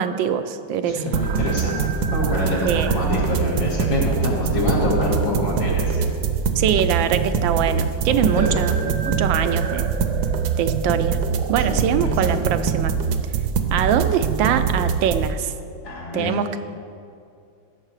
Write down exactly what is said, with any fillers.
antiguos de Grecia. Interesante. Vamos a ponerle sí. más de historia de P S P, me estás motivando a buscar un poco más de Grecia. Sí, la verdad que está bueno. Tienen mucho, muchos años de, de historia. Bueno, sigamos con la próxima. ¿A dónde está Atenas? Tenemos que...